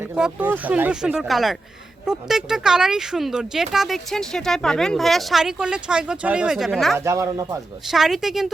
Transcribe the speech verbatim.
কত সুন্দর সুন্দর কালার, প্রত্যেকটা কালারই সুন্দর, যেটা দেখছেন সেটাই পাবেন। ভাইয়া শাড়ি করলে ছয় গজ হলেই হয়ে যাবে না, শাড়িতে কিন্তু